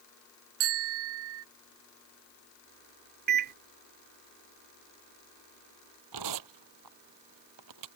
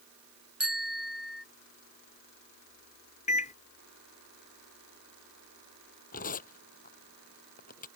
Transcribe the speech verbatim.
(no speech)